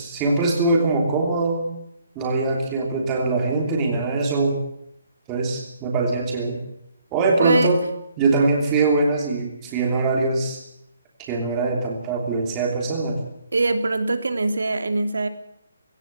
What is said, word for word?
Siempre estuve como cómodo, no había que apretar a la gente ni nada de eso, entonces me parecía chévere. O de Ay, pronto yo también fui de buenas y fui en horarios que no era de tanta afluencia de personas. y de pronto que en ese, en esa